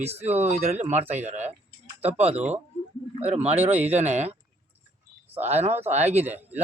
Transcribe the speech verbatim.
ಬಿಸಿ ಇದರಲ್ಲಿ ಮಾಡ್ತಾ ಇದ್ದಾರೆ, ತಪ್ಪದು. ಆದರೆ ಮಾಡಿರೋ ಇದೇನೆ, ಅನಾಹುತ ಆಗಿದೆ. ಇಲ್ಲ